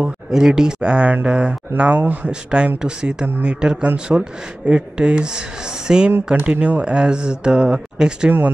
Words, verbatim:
L E D, and uh, now it's time to see the meter console. It is same continue as the Xtreme one